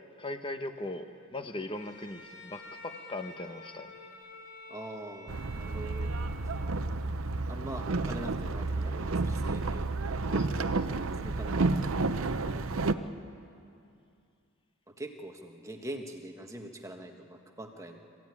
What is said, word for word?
海外旅行、マジでいろんな国行きたい。バックパッカーみたいなのしたい。ああ、そういうあんまあれなんだよな。まあ、結構その現地で馴染む力ないとバックパッカーへの